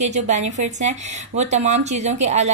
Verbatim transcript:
के जो बेनिफिट्स हैं वो तमाम चीज़ों के अलावा